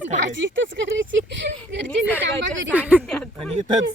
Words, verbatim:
भाजी इथंच करायची घरची आणि इथंच